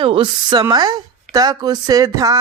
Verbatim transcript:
उस समय तक उसे धान